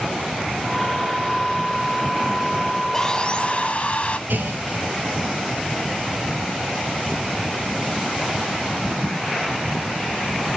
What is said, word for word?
(no speech)